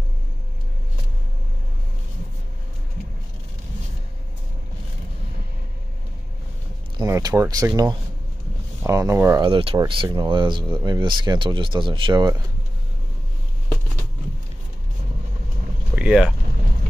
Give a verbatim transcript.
And our torque signal. I don't know where our other torque signal is, but maybe the scan tool just doesn't show it. But yeah.